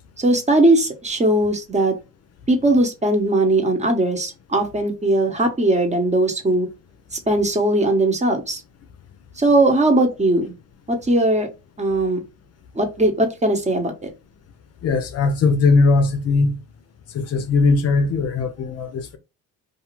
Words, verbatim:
So studies shows that people who spend money on others often feel happier than those who spend solely on themselves. So how about you? What's your um what g- what you gonna say about it? Yes, acts of generosity, such as giving charity or helping others,